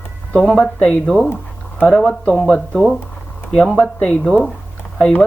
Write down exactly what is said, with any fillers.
ತೊಂಬತ್ತೈದು ಅರವತ್ತೊಂಬತ್ತು ಎಂಬತ್ತೈದು ಐವತ್ತು